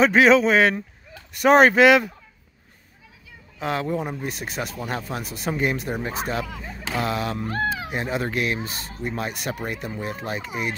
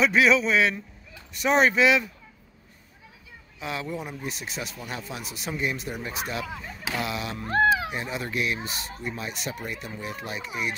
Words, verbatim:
Would be a win. Sorry, Viv. Uh, we want them to be successful and have fun, so some games they're mixed up, um, and other games we might separate them with, like age.